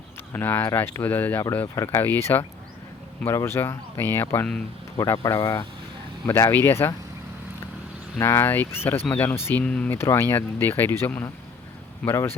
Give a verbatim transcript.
અને આ રાષ્ટ્રધ્વજ આપણે ફરકાવીએ છીએ બરાબર છે। તો અહીંયા પણ ફોટા પડાવવા બધા આવી રહ્યા છે। ના એક સરસ મજાનું સીન મિત્રો અહીંયા દેખાઈ રહ્યું છે મને બરાબર છે।